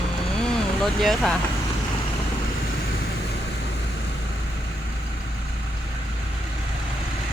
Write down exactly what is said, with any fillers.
อืมรถเยอะค่ะ